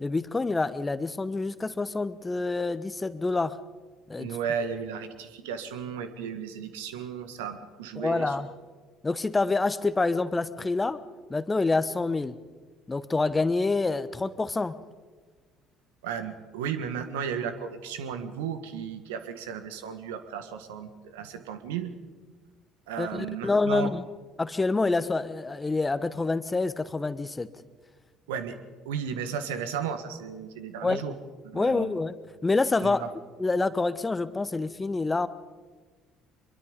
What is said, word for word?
Le Bitcoin, il a, il a descendu jusqu'à soixante-dix-sept dollars. Euh, Ouais, il y a eu la rectification et puis il y a eu les élections, ça a beaucoup joué dessus. Voilà. Donc, si tu avais acheté, par exemple, à ce prix-là, maintenant, il est à cent mille. Donc, tu auras gagné euh, trente pour cent. Ouais, m- oui, mais maintenant il y a eu la correction à nouveau qui, qui a fait que c'est redescendu après à soixante, à soixante mille. Euh, Euh, non, non, non. Maintenant, Actuellement, il, a, soi- euh, il est à quatre-vingt-seize, quatre-vingt-dix-sept. ouais, mais oui, mais ça c'est récemment, ça c'est c'est les derniers Ouais. jours. Ouais, ouais, Euh, ouais. Mais là, ça mais on va. a La, la correction, je pense, elle est finie. Là,